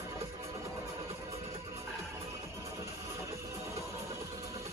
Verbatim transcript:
(no speech)